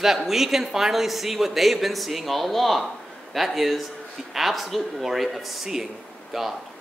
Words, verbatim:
that we can finally see what they've been seeing all along. That is the absolute glory of seeing God.